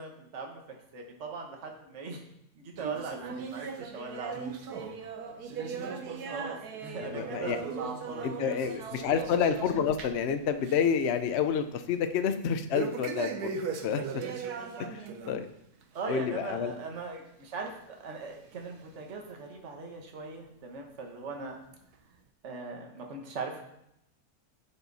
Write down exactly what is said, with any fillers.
Contavo perché mi stavo andando meglio gitu lah. مش عارف تولع الفرن اصلا يعني انت بداية يعني اول القصيدة كده انت مش عارف تولع الفرن. طيب قول لي بقى عملت انا مش عارف انا كان البوتاجاز غريب عليا شويه تمام فاللي هو انا آه ما كنتش عارف